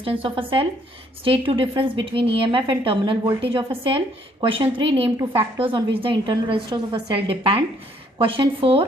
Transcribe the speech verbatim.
of a cell. State two difference between E M F and terminal voltage of a cell. Question three, name two factors on which the internal resistors of a cell depend. Question four,